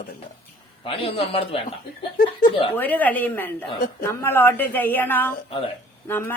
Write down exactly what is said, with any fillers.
പണിയൊന്നും നമ്മൾക്ക് വേണ്ട, ഒരു കളിയും വേണ്ട. നമ്മളോട്ട് ചെയ്യണോ? നമ്മൾ